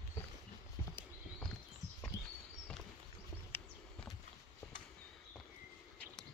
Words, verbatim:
(no speech)